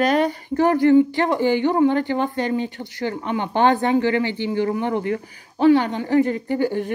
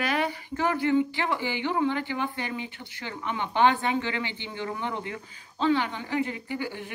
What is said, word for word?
Ve gördüğüm yorumlara cevap vermeye çalışıyorum ama bazen göremediğim yorumlar oluyor. Onlardan öncelikle bir özür